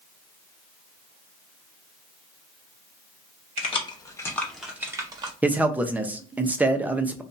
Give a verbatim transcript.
His helplessness, instead of inspiring